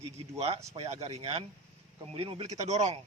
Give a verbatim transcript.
gigi dua supaya agak ringan. Kemudian mobil kita dorong.